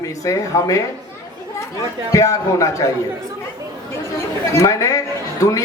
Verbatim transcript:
से हमें प्यार होना चाहिए। मैंने दुनिया